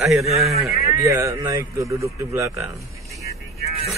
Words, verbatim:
Akhirnya dia naik tuh, duduk di belakang.